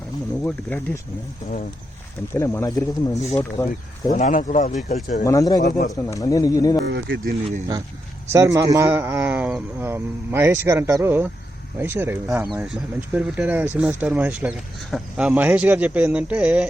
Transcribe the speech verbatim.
నువ్వు కూడా గ్రాడ్యుయేషన్ అంతేలే, మన అగ్రికల్చర్ మనం ఎందుకు నాన్న కూడా అగ్రికల్చర్, మనందరూ అగ్రికల్చర్ నాన్న. నేను నేను దీన్ని సార్ మా మహేష్ గారు అంటారు, మహేష్ గారు మహేష్ మంచి పేరు పెట్టారా సినిమా స్టార్ మహేష్ లాగా. మహేష్ గారు చెప్పేది ఏంటంటే